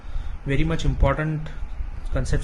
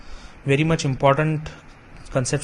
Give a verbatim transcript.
very much important concepts